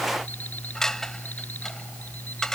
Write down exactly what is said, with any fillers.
(no speech)